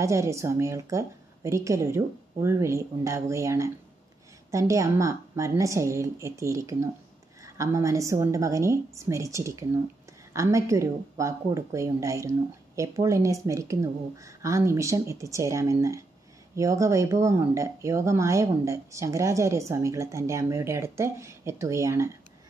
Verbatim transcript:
ആചാര്യസ്വാമികൾക്ക് ഒരിക്കലൊരു ഉൾവിളി ഉണ്ടാവുകയാണ്. തൻ്റെ അമ്മ മരണശയ്യയിൽ എത്തിയിരിക്കുന്നു. അമ്മ മനസ്സുകൊണ്ട് മകനെ സ്മരിച്ചിരിക്കുന്നു. അമ്മയ്ക്കൊരു വാക്കുകൊടുക്കുകയുണ്ടായിരുന്നു, എപ്പോൾ എന്നെ സ്മരിക്കുന്നുവോ ആ നിമിഷം എത്തിച്ചേരാമെന്ന്. യോഗവൈഭവം കൊണ്ട്, യോഗമായ കൊണ്ട് ശങ്കരാചാര്യസ്വാമികൾ തൻ്റെ അമ്മയുടെ അടുത്ത് എത്തുകയാണ്.